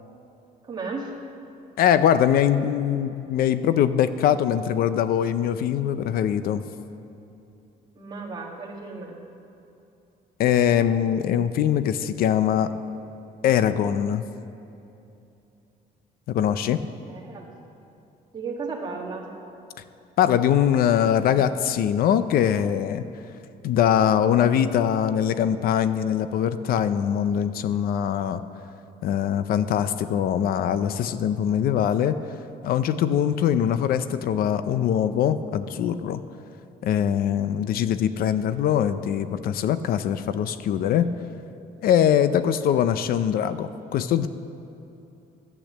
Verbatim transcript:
Com'è? Eh, guarda, mi hai, mi hai proprio beccato mentre guardavo il mio film preferito. Ma va, quale film è? È, è un film che si chiama Eragon. La conosci? Era. Di che cosa parla? Parla di un eh, ragazzino che da una vita nelle campagne, nella povertà, in un mondo insomma eh, fantastico, ma allo stesso tempo medievale, a un certo punto in una foresta trova un uovo azzurro. Eh, decide di prenderlo e di portarselo a casa per farlo schiudere e da quest'uovo nasce un drago. Questo